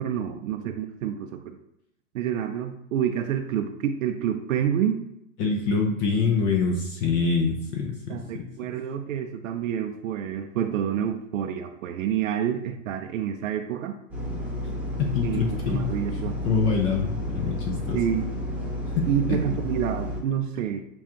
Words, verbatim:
pero no, no sé cómo se me pasó por mencionarlo. ¿Ubicas el club, el club Penguin? El Club Penguin, sí, sí, sí, Ya sí, sí. recuerdo que eso también fue, fue toda una euforia. Fue genial estar en esa época El en Club ese tema Penguin. de videojuegos. ¿Cómo bailaba? Era muy chistoso. Sí, y de casualidad, no sé,